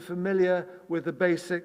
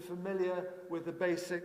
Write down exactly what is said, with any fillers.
familiar with the basic